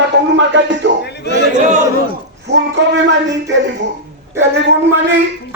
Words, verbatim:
কোনো মার্কা দিত ফুলকপি মানে টেলিফোন টেলিফোন মানে